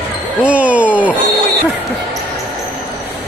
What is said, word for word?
Ooh!